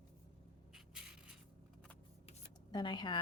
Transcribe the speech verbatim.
Then I have